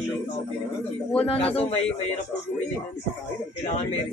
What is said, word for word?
Wala na daw. Kaso may mahirap po buuin din. Kailangan may